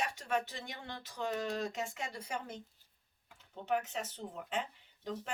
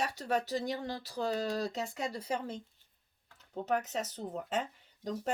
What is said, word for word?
carte va tenir notre euh, cascade fermée pour pas que ça s'ouvre, hein. Donc